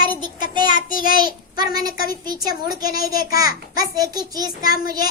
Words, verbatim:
सारी दिक्कतें आती गई, पर मैंने कभी पीछे मुड़ के नहीं देखा। बस एक ही चीज था, मुझे